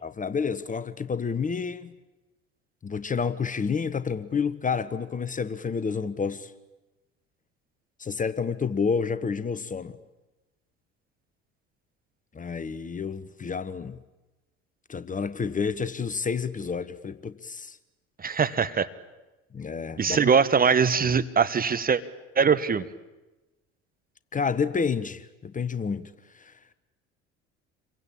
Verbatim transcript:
Aí eu falei, ah, beleza, coloca aqui pra dormir, vou tirar um cochilinho, tá tranquilo. Cara, quando eu comecei a ver, eu falei, meu Deus, eu não posso. Essa série tá muito boa, eu já perdi meu sono. Aí eu já não. Já da hora que fui ver, eu tinha assistido seis episódios. Eu falei, putz, é, E você daqui. gosta mais de assistir, assistir série ou filme? Cara, depende. Depende muito.